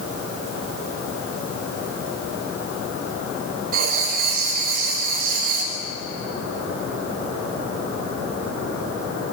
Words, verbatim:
(no speech)